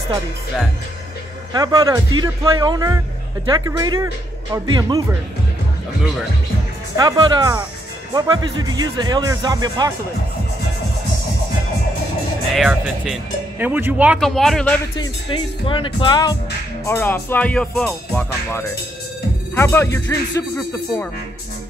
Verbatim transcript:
studies. That. How about a theater play owner, a decorator, or be a mover? A mover. How about uh, what weapons would you use in alien zombie apocalypse? An A R fifteen. And would you walk on water, levitate in space, fly in a cloud, or uh, fly a U F O? Walk on water. How about your dream supergroup to form?